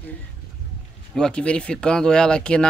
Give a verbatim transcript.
Eu aqui verificando ela aqui na